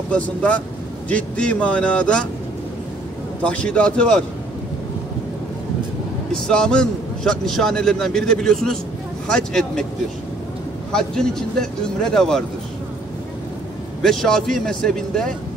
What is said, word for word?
noktasında ciddi manada tahşidatı var. İslam'ın nişanelerinden biri de biliyorsunuz hac etmektir. Haccın içinde ümre de vardır. Ve Şafii mezhebinde